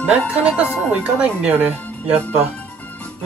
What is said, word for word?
なかなかそうもいかないんだよね、やっぱ。